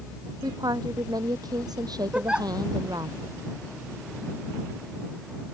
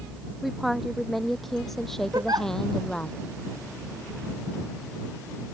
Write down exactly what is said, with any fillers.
We parted with many a kiss and shake of the hand and laughter.